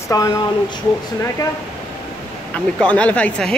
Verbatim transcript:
Starring Arnold Schwarzenegger. And we've got an elevator here.